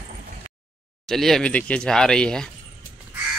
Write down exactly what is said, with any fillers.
चलिए अभी देखिए जा रही है।